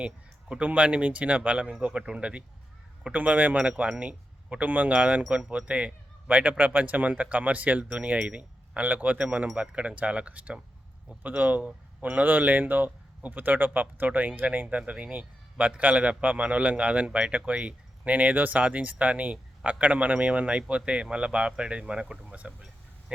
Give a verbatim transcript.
కుటుంబాన్ని మించిన బలం ఇంకొకటి ఉండదు. కుటుంబమే మనకు అన్ని. కుటుంబం కాదనుకొని పోతే బయట ప్రపంచం అంతా కమర్షియల్ దునియా ఇది. అందులో పోతే మనం బతకడం చాలా కష్టం. ఉప్పుతో ఉన్నదో లేదో ఉప్పుతోటో పప్పుతోటో ఇంట్లోనే ఇంతంత తిని బతకాలి తప్ప మనోళ్ళం కాదని బయటకు పోయి నేను ఏదో సాధించుతా అని అక్కడ మనం ఏమన్నా అయిపోతే మళ్ళీ బాధపడేది మన కుటుంబ సభ్యులే.